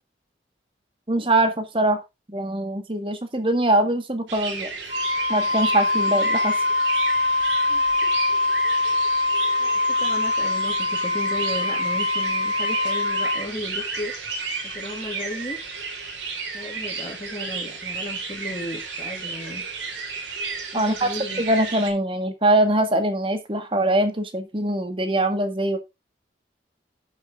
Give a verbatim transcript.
مش عارفة بصراحة، يعني انتي اللي شفتي الدنيا ابيض واسود وخلاص بقى، بعد كده مش عارفين بقى إيه اللي حصل. لا في طبعا ناس ايامات انتوا شايفين زيي ولا لا، ما يمكن حاجة تانية لا اه هي بصي، عشان هما زيي فهيبقى هيبقى اساسا لا لا العالم كله في عادي يعني. انا حاسة حقيقي. كده انا كمان، يعني فعلا هسأل الناس اللي حواليا انتوا شايفين الدنيا عاملة ازاي.